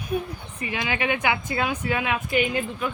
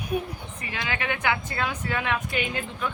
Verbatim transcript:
সৃজনের কাছে চাচ্ছি, কারণ সৃজনে আজকে এই নিয়ে দুটো